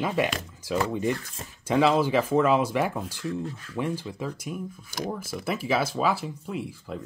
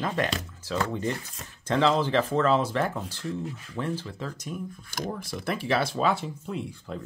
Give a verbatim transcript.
Not bad. So we did ten dollars. We got four dollars back on two wins with thirteen for four. So thank you guys for watching. Please play with